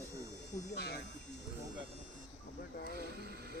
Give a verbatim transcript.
Full